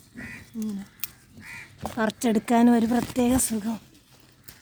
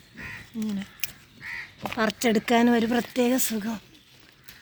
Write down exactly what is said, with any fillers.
ഇങ്ങനെ പറിച്ചെടുക്കാനും ഒരു പ്രത്യേക സുഖം.